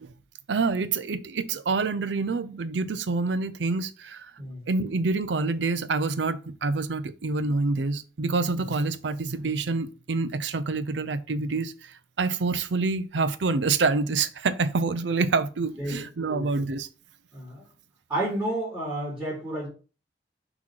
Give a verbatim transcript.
Ah, it's it it's all under, you know, due to so many things. Mm. In, in during college days, I was not I was not even knowing this because of the college participation in extracurricular activities. I forcefully have to understand this. I forcefully have to Okay. know about this. Uh, I know uh, Jaipur.